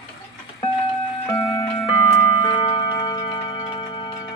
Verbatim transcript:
(no speech)